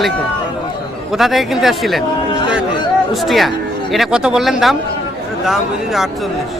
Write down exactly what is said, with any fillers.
কোথা থেকে কিনতে আসছিলেন? কুষ্টিয়া। এটা কত বললেন দাম? দাম বলছি আটচল্লিশ।